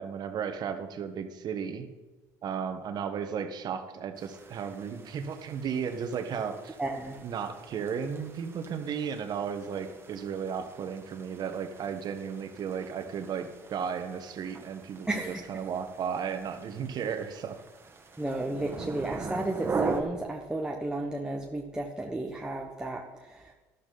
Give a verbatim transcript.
And whenever I travel to a big city, um, I'm always like shocked at just how rude people can be and just like how Yeah. not caring people can be. And it always like is really off-putting for me that like I genuinely feel like I could like die in the street and people could just kind of walk by and not even care. So No, literally, as sad as it sounds, I feel like Londoners, we definitely have that.